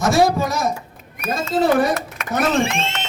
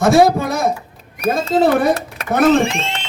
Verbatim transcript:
அதே போல எனக்குன்னு ஒரு கனவு இருக்கு.